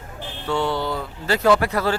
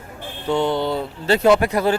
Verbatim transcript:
তো দেখি, অপেক্ষা করি